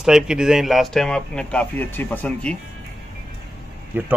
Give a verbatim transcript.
इस टाइप की design last time आपने काफी अच्छी पसंद की। ये